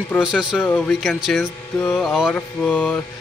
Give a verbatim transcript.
process uh, we can change the, our uh,